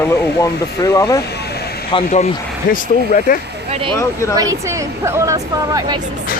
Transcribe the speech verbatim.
A little wander through, have it? Hand on pistol, ready? Ready. Well, you know. Ready to put all our Spa Right races.